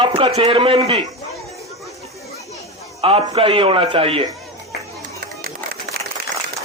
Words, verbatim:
आपका चेयरमैन भी आपका ही होना चाहिए।